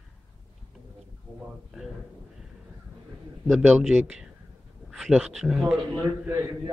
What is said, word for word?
De Belgique vlucht nu.